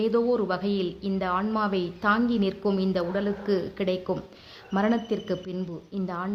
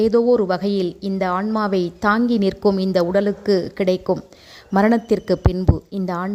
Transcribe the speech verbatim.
ஏதோ ஒரு வகையில் இந்த ஆன்மாவை தாங்கி நிற்கும் இந்த உடலுக்கு கிடைக்கும் மரணத்திற்கு பின்பு இந்த ஆன்மா